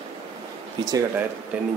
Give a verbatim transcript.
पीछे का tyre ten